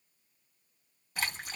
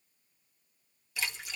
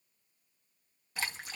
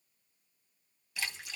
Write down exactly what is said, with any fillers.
(no speech)